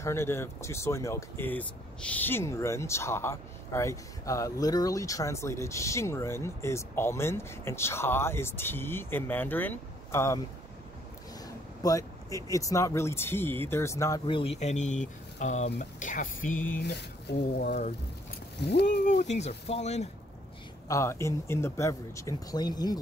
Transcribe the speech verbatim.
alternative to soy milk is 杏仁茶. All right, uh, literally translated, 杏仁 is almond and cha is tea in Mandarin. Um, but it, it's not really tea. There's not really any um, caffeine or, woo, things are falling uh, in, in the beverage. In plain English,